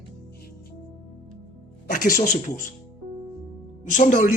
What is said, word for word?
La question se pose. Nous sommes dans le livre